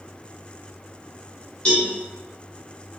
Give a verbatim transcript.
(no speech)